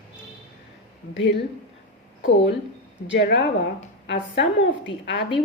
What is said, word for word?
Bhil, Kol, Jarawa are some of the Adivasis